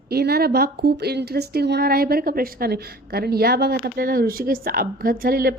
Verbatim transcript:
येणारा भाग खूप इंटरेस्टिंग होणार आहे बरं का प्रेक्षकांनी, कारण या भागात आपल्याला ऋषिकेशचा अपघात झालेले